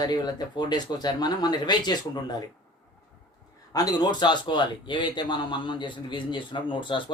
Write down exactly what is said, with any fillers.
సరే లేకపోతే ఫోర్ డేస్కి ఒకసారి మనం మనం రివైజ్ చేసుకుంటూ ఉండాలి. అందుకు నోట్స్ రాసుకోవాలి. ఏవైతే మనం మనం చేసిన రివిజన్ చేస్తున్నప్పుడు నోట్స్ రాసుకోవాలి.